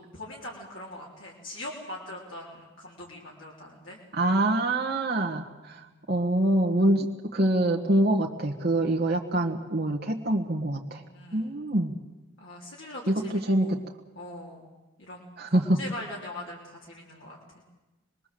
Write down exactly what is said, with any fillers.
범인 잡는 그런 거 같아. 지옥 만들었던 감독이 만들었다는데. 아, 어, 뭔지, 그, 본 거 같아. 그, 이거 약간, 뭐, 이렇게 했던 거 본 거 같아. 음, 음, 아, 스릴러도 이것도 재밌고, 재밌겠다. 어, 이런 범죄 관련 영화들은 다 재밌는 것 같아.